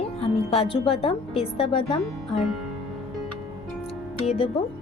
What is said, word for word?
আমি কাজু বাদাম, পেস্তা বাদাম আর দিয়ে দেবো